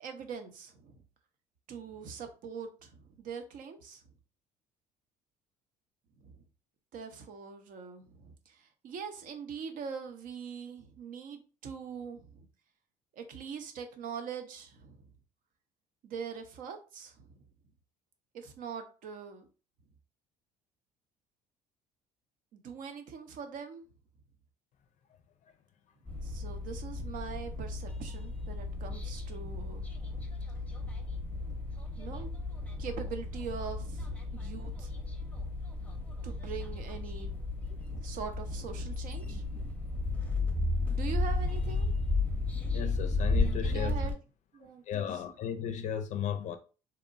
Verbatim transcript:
evidence to support their claims. Therefore, uh, yes, indeed, uh, we need to at least acknowledge their efforts, if not uh, do anything for them. So, this is my perception when it comes to you know, capability of youth to bring any sort of social change. Do you have anything? Yes, yes, I need to Go share. ahead. Yeah, Yeah, please. I need to share some more points.